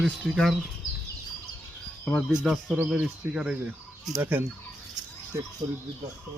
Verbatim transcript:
Sticker, আমার বৃদ্ধাশ্রমের sticker, এই যে দেখেন শেখ ফরিদ বৃদ্ধাশ্রম।